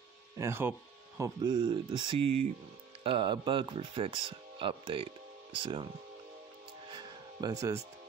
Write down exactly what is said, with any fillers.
and hope hope to, to see a bug fix update soon. But it says